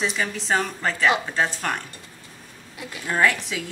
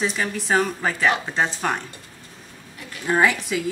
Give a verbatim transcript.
There's going to be some like that, oh. but that's fine. Okay. All right, so you